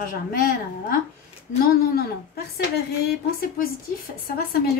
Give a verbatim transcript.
jamais, là, là, là. Non, non, non, non. Persévérer, penser positif, ça va s'améliorer.